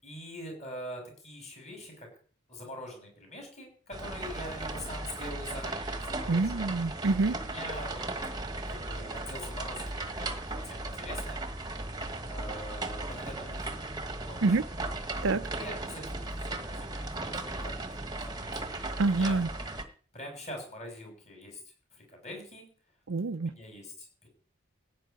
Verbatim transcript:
И, э, такие еще вещи, как замороженные пельмешки, которые я либо сам сделаю заранее из замороженных. М, мгм. Для меня, э, как бы отдел заморозки тема интересная. Э, иногда там даже вот. Мгм. Так. Я всё-таки предпочитаю всё замороженное, поэтому у меня Ага. прямо щас в морозилке есть фрикадельки, у У. меня есть пе